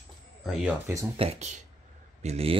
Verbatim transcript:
Aí, ó, fez um tec. Beleza?